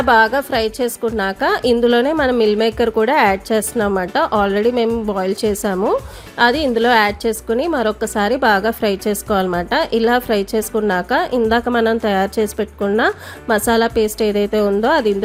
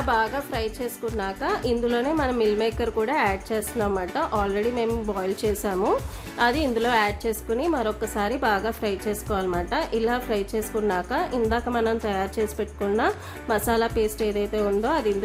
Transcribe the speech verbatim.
బాగా ఫ్రై చేసుకున్నాక ఇందులోనే మనం మిల్ మేకర్ కూడా యాడ్ చేస్తున్నామన్నమాట. ఆల్రెడీ మేము బాయిల్ చేసాము, అది ఇందులో యాడ్ చేసుకుని మరొకసారి బాగా ఫ్రై చేసుకోవాలన్నమాట. ఇలా ఫ్రై చేసుకున్నాక ఇందాక మనం తయారు చేసి పెట్టుకున్న మసాలా పేస్ట్ ఏదైతే ఉందో అది